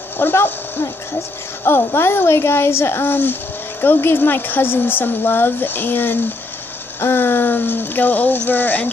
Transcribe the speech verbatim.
What about my cousin? Oh, by the way, guys, um, go give my cousin some love and um, go over and